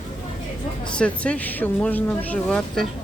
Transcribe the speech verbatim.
Все це, що можна вживати